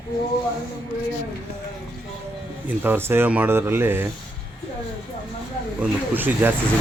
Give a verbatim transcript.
ಇಂಥವ್ರ ಸೇವೆ ಮಾಡೋದರಲ್ಲಿ ಒಂದು ಖುಷಿ ಜಾಸ್ತಿ ಸಿಗುತ್ತೆ.